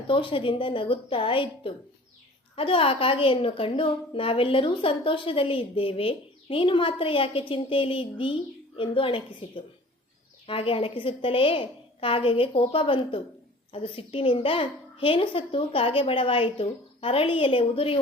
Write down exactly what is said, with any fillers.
ಸಂತೋಷದಿಂದ ನಗುತ್ತಾ ಇತ್ತು. ಅದು ಆ ಕಾಗೆಯನ್ನು ಕಂಡು, ನಾವೆಲ್ಲರೂ ಸಂತೋಷದಲ್ಲಿ ಇದ್ದೇವೆ, ನೀನು ಮಾತ್ರ ಯಾಕೆ ಚಿಂತೆಯಲ್ಲಿ ಇದ್ದೀ ಎಂದು ಅಣಕಿಸಿತು. ಹಾಗೆ ಅಣಕಿಸುತ್ತಲೇ ಕಾಗೆಗೆ ಕೋಪ ಬಂತು. ಅದು ಸಿಟ್ಟಿನಿಂದ, ಹೇನು ಸತ್ತು ಕಾಗೆ ಬಡವಾಯಿತು, ಅರಳಿ ಎಲೆ ಉದುರಿ